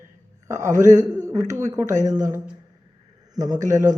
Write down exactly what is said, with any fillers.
അവർ വിട്ടുപോയിക്കോട്ടെ, അതിനെന്താണ്, നമുക്കില്ലല്ലോ